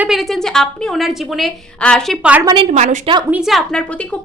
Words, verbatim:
পেরেছেন যে আপনি ওনার জীবনে সেই পার্মানেন্ট মানুষটা, উনি যে আপনার প্রতি খুব